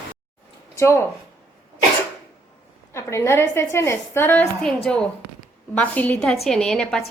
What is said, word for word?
જો આપણે નરેશે છે ને સરસ થી જો બાફી લીધા છે ને એને પાછી